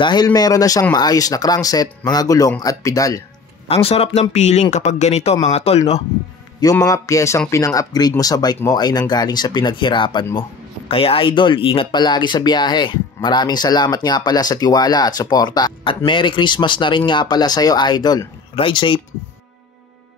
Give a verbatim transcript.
dahil meron na siyang maayos na crankset, mga gulong at pedal. Ang sarap ng feeling kapag ganito mga tol, no? Yung mga piyesang pinang-upgrade mo sa bike mo ay nanggaling sa pinaghirapan mo. Kaya idol, ingat palagi sa biyahe. Maraming salamat nga pala sa tiwala at suporta. At Merry Christmas na rin nga pala sa'yo idol. Ride safe!